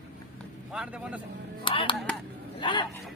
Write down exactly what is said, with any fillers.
मार दे बंदा से